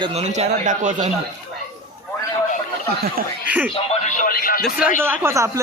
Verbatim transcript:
म्हणून चेहरा दाखवायचा दुसऱ्यांचा दाखवायचा आपल्या